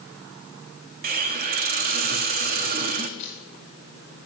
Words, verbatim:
(no speech)